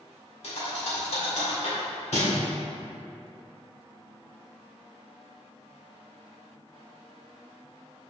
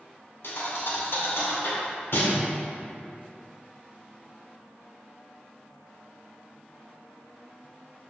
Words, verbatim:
(no speech)